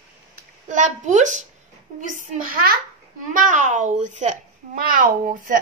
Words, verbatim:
لابوش واسمها mouth mouth